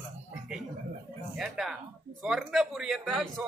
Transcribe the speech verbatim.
ஏண்டா சொர்ணபுரி என்றால்